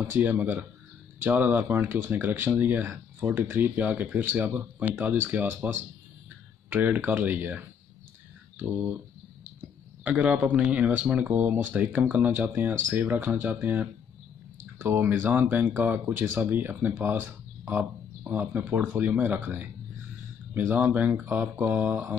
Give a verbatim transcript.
पहुँची है, मगर चार हज़ार पॉइंट की उसने करेक्शन दी है। फोर्टी थ्री पे आके फिर से अब पैंतालीस के आसपास ट्रेड कर रही है। तो अगर आप अपनी इन्वेस्टमेंट को मुस्तहकम करना चाहते हैं, सेव रखना चाहते हैं, तो मीज़ान बैंक का कुछ हिस्सा भी अपने पास आप अपने पोर्टफोलियो में रख लें। मीज़ान बैंक आपका